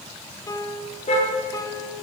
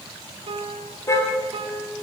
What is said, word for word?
(no speech)